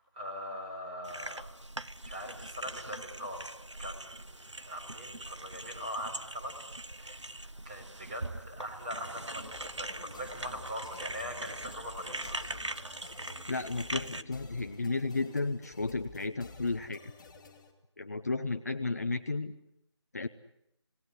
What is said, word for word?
آه مش عارف السنة اللي فاتت اه كان عاملين كنا جايبين اه عدد سمك كانت بجد أحلى أحلى سمك كنت باكل واحنا بنوصل يعني هي كانت تجربة كويسة. لا مطروح مطروح جميلة جدا، الشواطئ بتاعتها في كل حاجة، يعني مطروح من أجمل الأماكن بتاعت